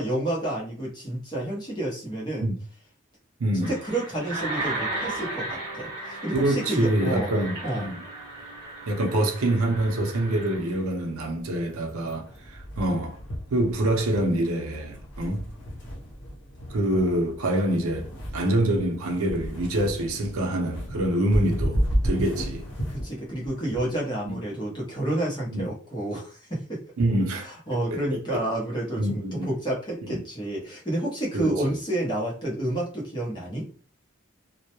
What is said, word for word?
영화가 아니고 진짜 현실이었으면은 음. 진짜 그럴 가능성이 더 높았을 것 같아. 그렇지. 그 약간, 어. 약간 버스킹하면서 생계를 이어가는 남자에다가 어, 그 불확실한 미래에 어? 그 과연 이제 안정적인 관계를 유지할 수 있을까 하는 그런 의문이 또 들겠지. 그치. 그리고 그 여자는 아무래도 또 결혼한 상태였고 음. 어 그러니까 아무래도 좀 더 복잡했겠지. 근데 혹시 그 그렇지. 온스에 나왔던 음악도 기억나니?